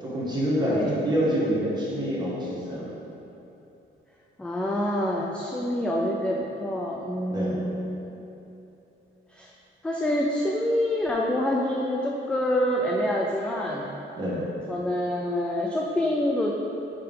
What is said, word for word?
조금 지금까지 이어지고 있는 취미가 혹시 있어요? 아, 취미 어릴 때부터, 네. 음, 사실 취미라고 하기는 조금 애매하지만, 네. 저는 쇼핑도